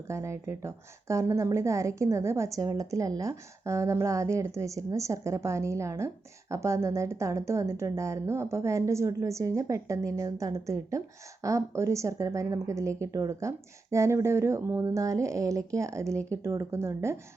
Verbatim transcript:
കൊടുക്കാനായിട്ട് കേട്ടോ. കാരണം നമ്മളിത് അരയ്ക്കുന്നത് പച്ചവെള്ളത്തിലല്ല, നമ്മൾ ആദ്യം എടുത്ത് വെച്ചിരുന്ന ശർക്കര പാനിയിലാണ്. അപ്പോൾ അത് നന്നായിട്ട് തണുത്ത് വന്നിട്ടുണ്ടായിരുന്നു. അപ്പോൾ ഫാനിൻ്റെ ചുവട്ടിൽ വെച്ച് കഴിഞ്ഞാൽ പെട്ടെന്ന് തന്നെ ഒന്ന് തണുത്ത് കിട്ടും. ആ ഒരു ശർക്കര പാനി നമുക്ക് ഇതിലേക്ക് ഇട്ട് കൊടുക്കാം. ഞാനിവിടെ ഒരു മൂന്ന് നാല് ഏലക്ക ഇതിലേക്ക് ഇട്ട് കൊടുക്കുന്നുണ്ട്.